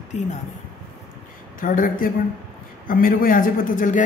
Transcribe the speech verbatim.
तीन आ गए। थर्ड रखते हैं अपन। अब मेरे को यहाँ से पता चल गया